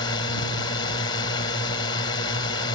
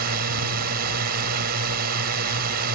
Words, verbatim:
(no speech)